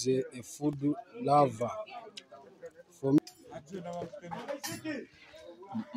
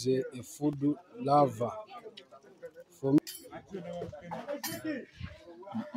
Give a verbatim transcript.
a food lover. For me,